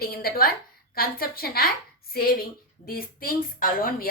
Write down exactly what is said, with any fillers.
in that one, consumption and saving. These things alone we